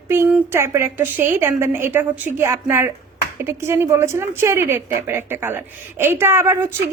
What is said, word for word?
Pink টাইপের একটা shade, and then এটা হচ্ছে গিয়ে আপনার এটা কি জানি বলেছিলাম চেরি রেড টাইপের একটা কালার। এইটা আবার হচ্ছে